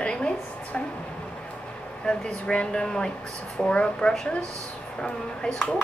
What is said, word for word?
But anyways, it's fine. I have these random like Sephora brushes from high school.